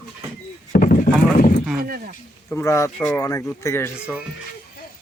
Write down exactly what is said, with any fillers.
আমরা তোমরা তো অনেক দূর থেকে এসেছো,